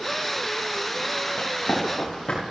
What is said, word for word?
(no speech)